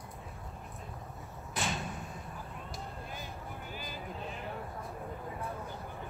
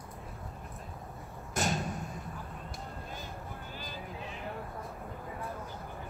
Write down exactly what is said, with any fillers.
(no speech)